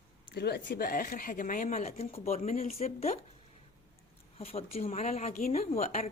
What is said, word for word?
دلوقتي بقى اخر حاجه معايا معلقتين كبار من الزبده، هفضيهم على العجينه وارجع